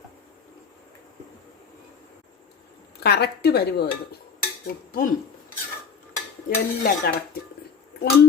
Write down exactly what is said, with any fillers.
Correct പരുവം ഇത്. ഉപ്പും എല്ലാം കറക്റ്റ്. ഒന്ന്